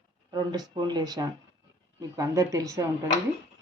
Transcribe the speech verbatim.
రెండు స్పూన్లు వేసాను. మీకు అందరు తెలిసే ఉంటుంది ఇది.